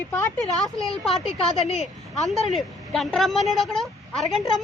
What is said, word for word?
ఈ party రాసలీల party కాదని అందరిని గంట రమ్మన్నాడు, ఒకడు అరగంట